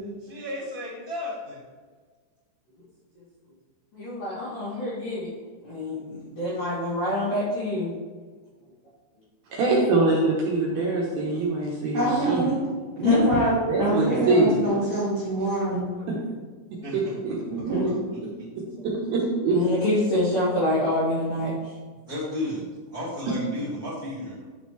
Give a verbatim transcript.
She ain't say nothing. You was like, uh-uh, here, get it. And that night went right on back to you. Hey, so let Nikita Dare say you ain't see shit. That's why that's what he said. I was gonna tell him tomorrow. Nikita said she don't feel like arguing tonight. That's good. I don't feel like it either. My feet hurt.